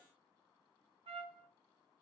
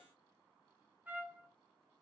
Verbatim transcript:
(no speech)